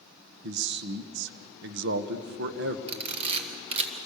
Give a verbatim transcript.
his sweets exalted forever.